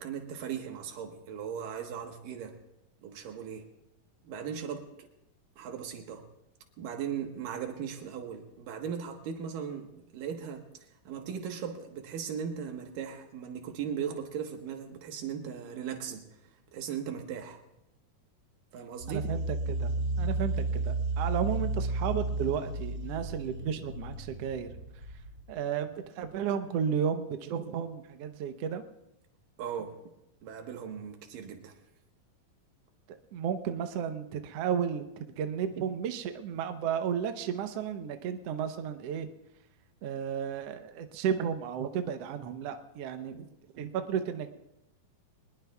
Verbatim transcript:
كانت تفاريحي مع اصحابي، اللي هو عايز اعرف ايه ده وبيشربوا ليه. بعدين شربت حاجه بسيطه، بعدين ما عجبتنيش في الاول، بعدين اتحطيت مثلا لقيتها. اما بتيجي تشرب بتحس ان انت مرتاح، اما النيكوتين بيخبط كده في دماغك بتحس ان انت ريلاكس، بتحس ان انت مرتاح. فاهم انا قصدي؟ فهمتك كده انا فهمتك كده على العموم. انت اصحابك دلوقتي الناس اللي بتشرب معاك سجاير، آه، بتقابلهم كل يوم، بتشوفهم حاجات زي كده؟ اه، بقابلهم كتير جدا. ممكن مثلا تتحاول تتجنبهم؟ مش ما بقولكش مثلا انك انت مثلا ايه، آه، تسيبهم او تبعد عنهم، لا يعني في فترة انك